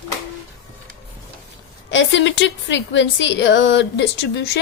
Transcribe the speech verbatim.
asymmetric frequency uh, distribution